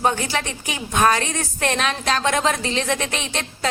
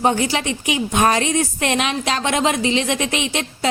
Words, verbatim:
बघितलात इतकी भारी दिसते ना, आणि त्याबरोबर दिले जाते ते इथे